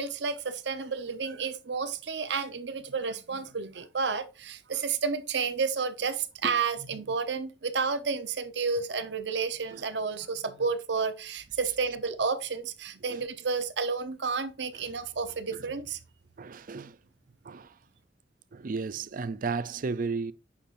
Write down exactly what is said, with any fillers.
feels like sustainable living is mostly an individual responsibility, but the systemic changes are just as important. Without the incentives and regulations and also support for sustainable options, the individuals alone can't make enough of a difference. Yes, and that's a very